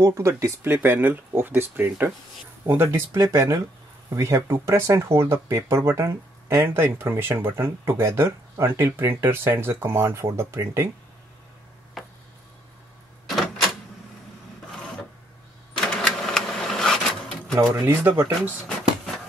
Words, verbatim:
Go to the display panel of this printer. On the display panel, we have to press and hold the paper button and the information button together until printer sends a command for the printing. Now release the buttons